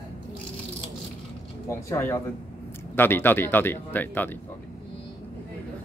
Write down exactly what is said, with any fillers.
往下压的。到底，到底，到底，对，到底。